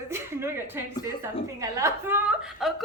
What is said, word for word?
No, you're trying to say something. I love you.